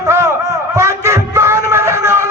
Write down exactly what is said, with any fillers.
पाकिस्तान में रहने वाले